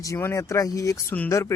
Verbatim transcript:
जीवनयात्रा ही एक सुंदर